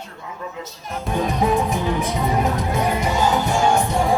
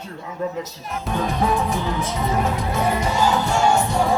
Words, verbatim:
God bless you.